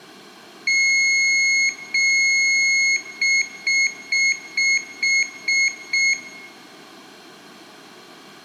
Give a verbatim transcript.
(no speech)